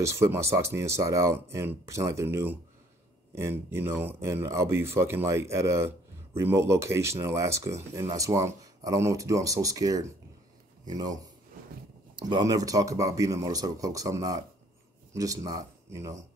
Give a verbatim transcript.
Just flip my socks on the inside out and pretend like they're new. And, you know, and I'll be fucking like at a remote location in Alaska. And that's why I'm, I don't know what to do. I'm so scared, you know. But I'll never talk about being in a motorcycle club because I'm not. I'm just not, you know.